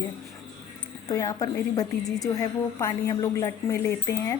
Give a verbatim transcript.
तो यहाँ पर मेरी भतीजी जो है वो पानी हम लोग लट में लेते हैं